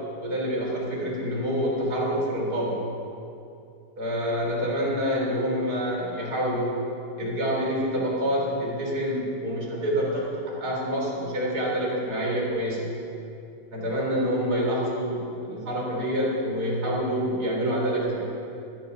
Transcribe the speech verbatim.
وده اللي بيأخر فكرة النمو والتحرك في الرقابة. فنتمنى إن هم يحاولوا يرجعوا، لأن في طبقات هتدفن ومش هتقدر تاخد حقها في مصر، مش هيبقى في عدالة اجتماعية كويسة. نتمنى إن هم يلاحظوا الحركة ديت ويحاولوا يعملوا عدالة اجتماعية.